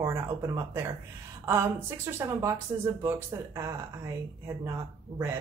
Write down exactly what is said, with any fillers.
and I open them up there. Um, six or seven boxes of books that uh, I had not read.